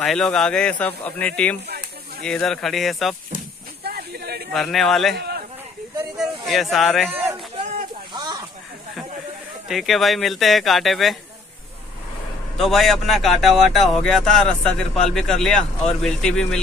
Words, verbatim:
भाई लोग आ गए सब, अपनी टीम ये इधर खड़ी है सब भरने वाले, ये सारे। ठीक है भाई, मिलते हैं कांटे पे। तो भाई अपना कांटा वाटा हो गया था, रस्सा तिरपाल भी कर लिया और बिल्टी भी मिल